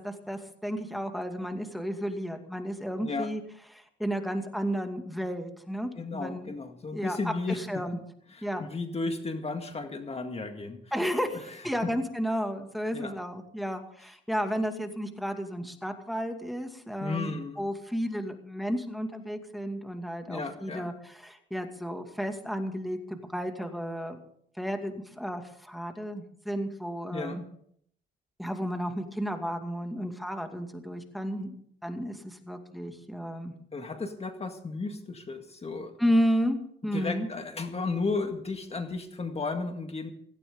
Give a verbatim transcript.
Das das denke ich auch. Also, man ist so isoliert. Man ist Ja. irgendwie in 'ner ganz anderen Welt, ne? Genau, Man genau. So 'n ja, bisschen wie abgeschirmt. Ja. wie durch den Wandschrank in Narnia gehen. Ja, ganz genau. So ist es Ja. auch, ja. Ja, wenn das jetzt nicht grade so 'n Stadtwald ist, ähm, wo Mhm. viele L Menschen unterwegs sind und halt auch Ja, viele ja. jetzt so fest angelegte, breitere Pferde Pf äh, Pfade sind, wo, ähm Ja. ja, wo man auch mit Kinderwagen und und Fahrrad und so durch kann, dann ist es wirklich, ähm Dann hat es glatt was Mystisches, so Mhm, direkt, mhm. äh, einfach nur dicht an dicht von Bäumen umgeben.